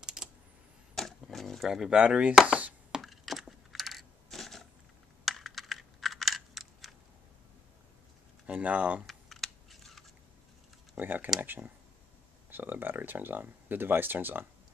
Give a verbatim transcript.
And grab your batteries. And now we have connection. So the battery turns on. The device turns on.